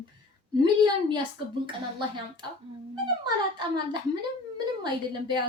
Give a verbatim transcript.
ሚሊዮን የሚያስገቡን ቀን አላህ ያምጣ። ምንም አላጣም አላህ ምንም ምንም አይደለም።